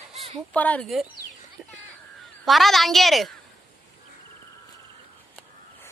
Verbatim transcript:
சூப்பராக இருக்குது. வராது, அங்கே இரு.